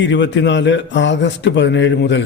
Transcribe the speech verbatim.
ഇരുപത്തിനാല് ആഗസ്റ്റ് പതിനേഴ് മുതൽ